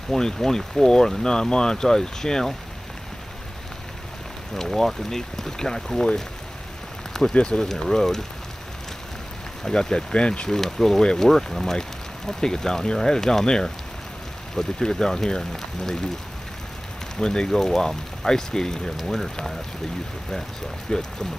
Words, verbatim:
twenty twenty-four on the non-monetized channel. I'm gonna walk and meet. It's kind of cool. Put this so it isn't a road. I got that bench. They were gonna throw it away at work, and I'm like, I'll take it down here. I had it down there, but they took it down here, and, and then they do when they go um, ice skating here in the wintertime. That's what they use for bench. So it's good. Someone